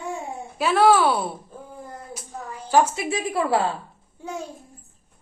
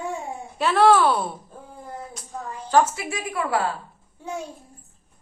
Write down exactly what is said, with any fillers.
কেন? চপস্টিক দিয়ে কি করবা?